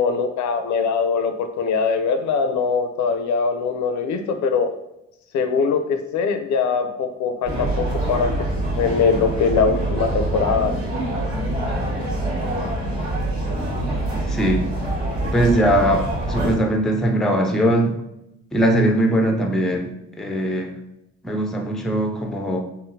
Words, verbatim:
nunca me he dado la oportunidad de verla, no, todavía no, no lo he visto, pero según lo que sé, ya poco, falta poco para que se vende lo que es la última temporada. Sí, pues ya supuestamente está en grabación y la serie es muy buena también. Eh, me gusta mucho como